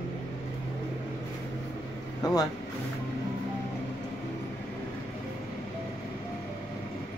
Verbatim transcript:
Come on.